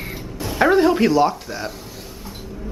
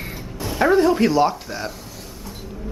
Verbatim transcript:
I really hope he locked that.